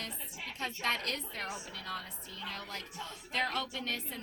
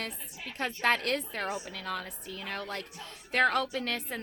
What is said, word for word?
because that is their open and honesty, you know, like their openness and